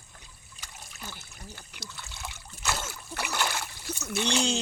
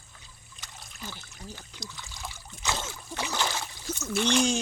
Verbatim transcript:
นี่